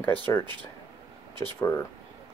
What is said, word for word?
I think I searched just for